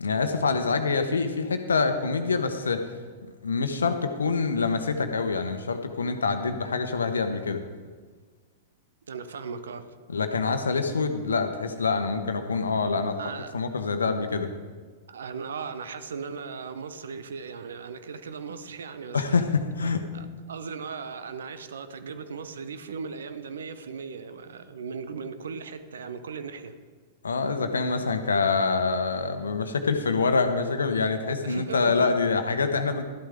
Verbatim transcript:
يعني اسف على الازعاج هي في في حته كوميديا، بس مش شرط تكون لمستك قوي، يعني مش شرط تكون انت عديت بحاجه شبه دي قبل كده. انا فاهمك اه. لكن عسل اسود لا، تحس لا انا ممكن اكون اه لا انا اتحطيت في موقف زي ده قبل كده. انا اه انا حاسس ان انا مصري في، يعني انا كده كده مصري يعني، بس قصدي ان انا عشت اه تجربه مصر دي في يوم من الايام ده مية في المية من من كل حته، يعني من كل ناحيه. اه اذا كان مثلا ك مشاكل في الورق، مشاكل يعني تحس ان انت لا دي حاجات احنا